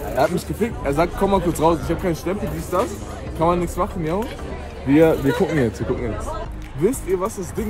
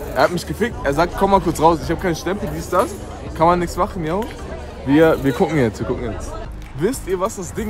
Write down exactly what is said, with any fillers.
Er hat mich gefickt, er sagt, komm mal kurz raus, ich habe keinen Stempel, dies, das. Kann man nichts machen, yo. Wir, wir gucken jetzt, wir gucken jetzt. Wisst ihr, was das Ding